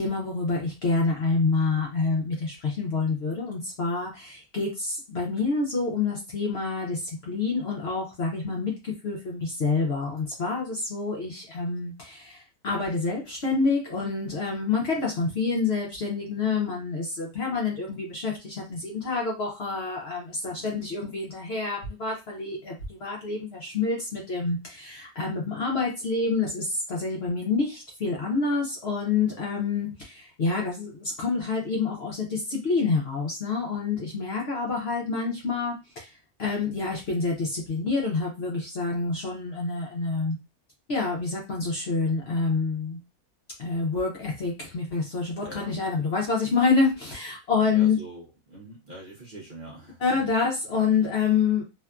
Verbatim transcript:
Thema, worüber ich gerne einmal äh, mit dir sprechen wollen würde. Und zwar geht es bei mir so um das Thema Disziplin und auch, sage ich mal, Mitgefühl für mich selber. Und zwar ist es so, ich ähm, arbeite selbstständig und ähm, man kennt das von vielen Selbstständigen. Ne? Man ist äh, permanent irgendwie beschäftigt, hat eine Sieben-Tage-Woche, ähm, ist da ständig irgendwie hinterher, Privatverle äh, Privatleben verschmilzt mit dem Äh, mit dem Arbeitsleben. Das ist tatsächlich bei mir nicht viel anders und ähm, ja, das, das kommt halt eben auch aus der Disziplin heraus, ne? Und ich merke aber halt manchmal, ähm, ja, ich bin sehr diszipliniert und habe wirklich sagen schon eine, eine, ja, wie sagt man so schön, ähm, äh, Work Ethic, mir fällt das deutsche Wort gerade nicht ein, aber du weißt, was ich meine. Und ja, so, ja, ich verstehe schon, ja. Äh, das und ähm,